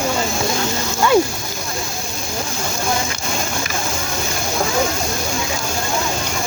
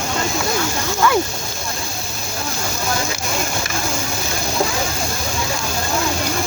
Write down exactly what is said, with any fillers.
Ay!